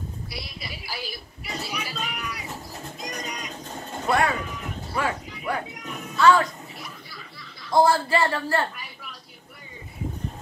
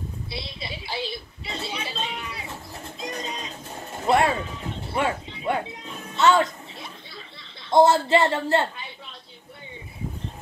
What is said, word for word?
Where? Where? Where? Ouch! Oh, I'm dead, I'm dead.